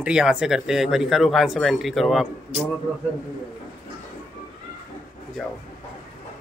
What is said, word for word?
Entry यहाँ से करते हैं। एक बार करो, खान साहब एंट्री करो आप, दोनों तरफ से एंट्री जाओ।